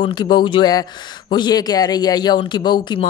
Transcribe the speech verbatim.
उनकी बहू जो है वो ये कह रही है या उनकी बहू की माँ